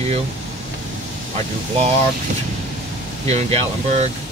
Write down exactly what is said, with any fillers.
you. I do vlogs here in Gatlinburg.